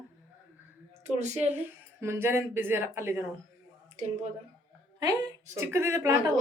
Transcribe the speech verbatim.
ತುಳಸಿಯಲ್ಲಿ ಮುಂಜಾನೆ ಬಿಸಿ ಅಲ್ಲಿದೆ ನೋಡಿ, ತಿನ್ಬೋದಾ? ಚಿಕ್ಕದಿದೆ ಪ್ಲಾಂಟ್.